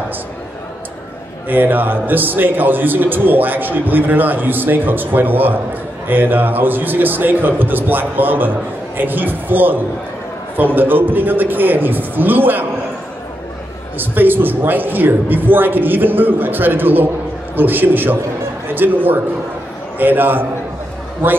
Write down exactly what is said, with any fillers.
And uh, this snake, I was using a tool. I actually, believe it or not, use snake hooks quite a lot. And uh, I was using a snake hook with this black mamba, and he flung from the opening of the can. He flew out. His face was right here. Before I could even move, I tried to do a little, little shimmy shuffle. It didn't work. And uh, right